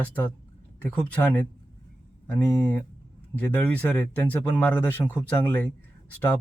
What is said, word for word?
असतात ते खूप छान आहेत आणि जे दळवी सर आहेत त्यांचं पण मार्गदर्शन खूप चांगलं आहे. स्टाफ